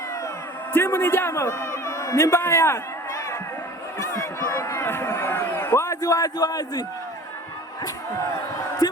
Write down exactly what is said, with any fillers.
Timu ni jambo ni mbaya wazi wazi wazi.